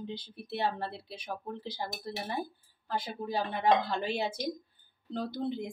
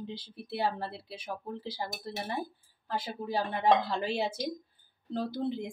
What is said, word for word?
রেসিপিতে আপনাদেরকে সকলকে স্বাগত জানাই। আশা করি আপনারা ভালোই আছেন। নতুন